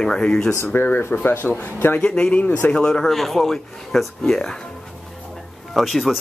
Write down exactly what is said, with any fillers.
right here. You're just very, very professional. Can I get Nadine and say hello to her yeah, before we? Because yeah. Oh, she's with.